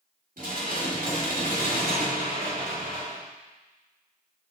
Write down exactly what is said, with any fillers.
(no speech)